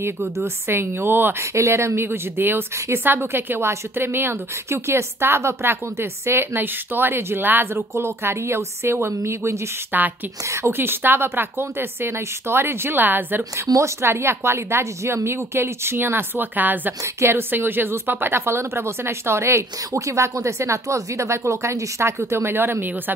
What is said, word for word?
amigo do Senhor, ele era amigo de Deus. E sabe o que é que eu acho tremendo? Que o que estava para acontecer na história de Lázaro colocaria o seu amigo em destaque. O que estava para acontecer na história de Lázaro mostraria a qualidade de amigo que ele tinha na sua casa, que era o Senhor Jesus. Papai tá falando para você nesta hora, ei, o que vai acontecer na tua vida vai colocar em destaque o teu melhor amigo, sabe?